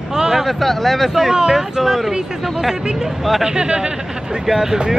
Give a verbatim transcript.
Oh, leva essa, leva esse tesouro. Uma ótima atriz, vocês não vão se arrepender. Maravilhoso. Obrigado, viu?